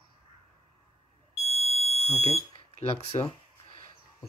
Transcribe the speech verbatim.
okay, Luxor.